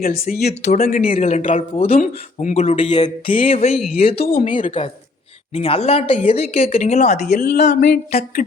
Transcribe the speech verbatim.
நீங்கள் செய்ய தொடங்கினீர்கள் என்றால் போதும், உங்களுடைய தேவை எதுவுமே இருக்காது. நீங்க அல்லாஹ்ட்ட எதை கேட்குறீங்களோ அது எல்லாமே டக்கு